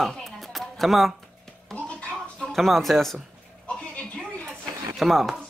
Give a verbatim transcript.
Come on. Come on, Tessa. Come on.